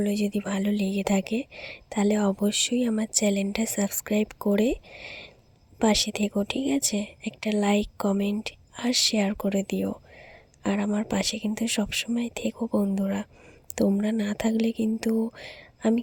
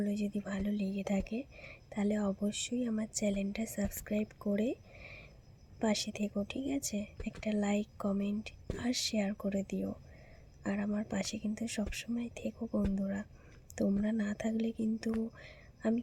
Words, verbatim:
যদি ভালো লেগে থাকে তাহলে অবশ্যই আমার চ্যানেলটা সাবস্ক্রাইব করে পাশে থেকো, ঠিক আছে? একটা লাইক, কমেন্ট আর শেয়ার করে দিও। আর আমার পাশে কিন্তু সবসময় থেকো বন্ধুরা। তোমরা না থাকলে কিন্তু আমি